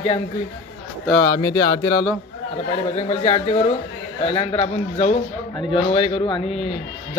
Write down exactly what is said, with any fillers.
आमची तर आम्ही ते आरतीला आलो. आता पहिले बजरंगबलीची आरती करू, पहिल्यानंतर आपण जाऊ आणि जेवण वगैरे करू आणि